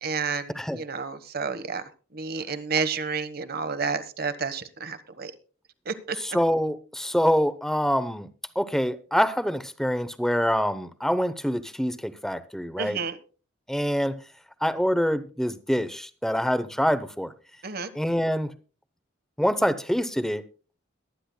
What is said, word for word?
And, you know, so yeah, me and measuring and all of that stuff, that's just gonna have to wait. So so, um, okay, I have an experience where, um, I went to the Cheesecake Factory, right? Mhm, And I ordered this dish that I hadn't tried before, mhm, and once I tasted it,